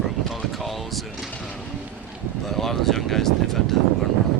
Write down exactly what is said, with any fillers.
with all the calls, and um, but a lot of those young guys, they've had to learn really